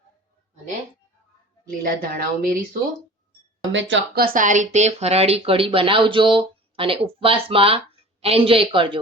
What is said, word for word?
અને લીલા ધાણા ઉમેરીશું. તમે ચોક્કસ આ રીતે ફરાળી કઢી બનાવજો અને ઉપવાસમાં એન્જોય કરજો.